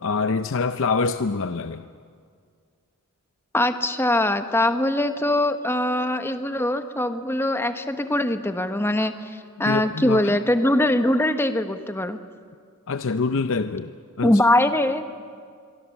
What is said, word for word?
আর এছাড়া ফ্লাওয়ার্স খুব ভালো লাগে। আচ্ছা, তাহলে তো আহ এগুলো সবগুলো একসাথে করে দিতে পারো, মানে আহ কিরকম কি বলে, ভাবে? একটা ডুডল ডুডল টাইপের করতে পারো। আচ্ছা, ডুডল টাইপের। আচ্ছা। বাইরে